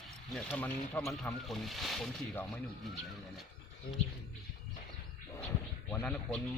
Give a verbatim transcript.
เนี่ยถ้ามันถ้ามันทำคนคนขี่เขาไม่หนุนหนีอะไรเนี่ยวันนั้นคน